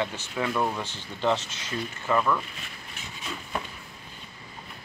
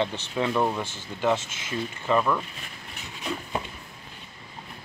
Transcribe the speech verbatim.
The spindle, this is the dust chute cover.